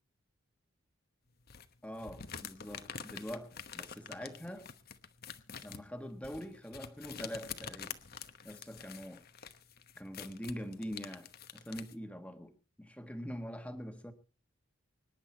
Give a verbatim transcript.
اه بالظبط دلوقتي، بس ساعتها لما خدوا الدوري خدوه ألفين وثلاثة تقريبا. لسه كانوا كانوا جامدين جامدين يعني، اسامي تقيلة برضه، مش فاكر منهم ولا حد بس.